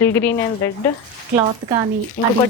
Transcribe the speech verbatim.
green and red cloth కానీ ఇంకొకటి